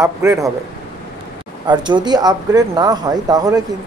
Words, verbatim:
Upgrade হবে। আর যদি upgrade না হয় তাহলে কিন্তু